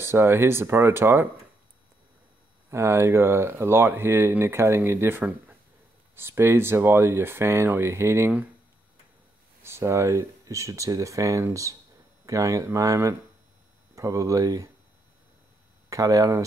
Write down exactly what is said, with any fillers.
So here's the prototype. Uh, you've got a, a light here indicating your different speeds of either your fan or your heating. So you should see the fans going at the moment, probably cut out in a